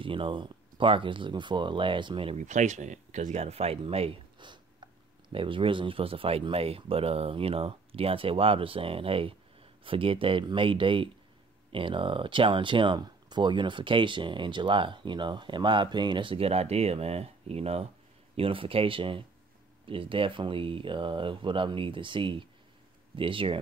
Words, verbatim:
You know, Parker's looking for a last-minute replacement because he got to fight in May. They was originally supposed to fight in May, but, uh, you know, Deontay Wilder saying, hey, forget that May date and uh, challenge him for unification in July, you know. In my opinion, that's a good idea, man, you know. Unification is definitely uh, what I need to see this year.